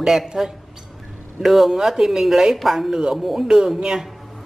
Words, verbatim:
đẹp thôi. Đường thì mình lấy khoảng nửa muỗng đường nha.